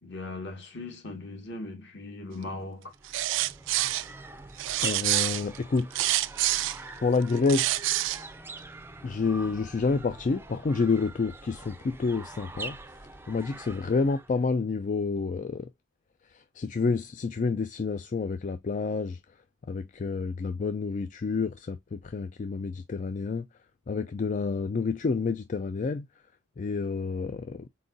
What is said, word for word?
Il y a la Suisse en deuxième et puis le Maroc. Euh, écoute, pour la Grèce, je je suis jamais parti. Par contre, j'ai des retours qui sont plutôt sympas. On m'a dit que c'est vraiment pas mal niveau. euh, si tu veux, si tu veux une destination avec la plage, avec euh, de la bonne nourriture, c'est à peu près un climat méditerranéen, avec de la nourriture méditerranéenne. Et euh,